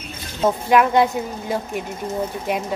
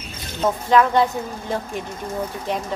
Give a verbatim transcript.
तो फिलहाल गाइस अभी ब्लॉग की एडिटिंग हो चुकी है।